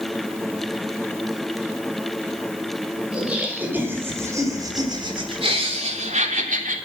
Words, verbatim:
(no speech)